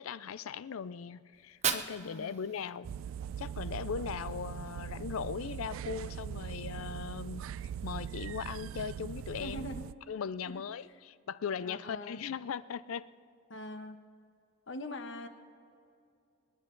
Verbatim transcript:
ăn hải sản đồ nè. Ok, vậy để bữa nào, chắc là để bữa nào ờ, rảnh rỗi ra mua xong rồi ờ, mời chị qua ăn chơi chung với tụi em, ăn mừng nhà mới, mặc dù là nhà thuê. Ờ, ờ. Ờ, nhưng mà